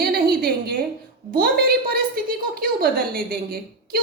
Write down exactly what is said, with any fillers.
नहीं देंगे वो मेरी परिस्थिति को क्यों बदलने देंगे? क्यों